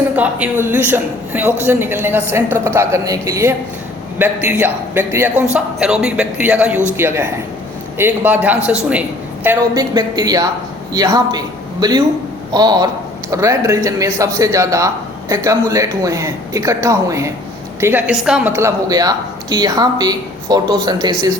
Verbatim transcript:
का इवोल्यूशन यानी ऑक्सीजन निकलने का सेंटर पता करने के लिए बैक्टीरिया बैक्टीरिया कौन सा एरोबिक बैक्टीरिया का यूज़ किया गया है। एक बात ध्यान से सुने, एरोबिक बैक्टीरिया यहाँ पे ब्लू और रेड रीजन में सबसे ज़्यादा एक्यूमुलेट हुए हैं, इकट्ठा हुए हैं। ठीक है, इसका मतलब हो गया कि यहाँ पे फोटोसिंथेसिस